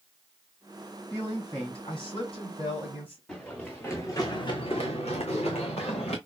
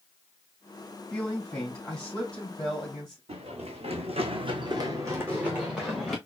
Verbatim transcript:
Feeling faint, I slipped and fell against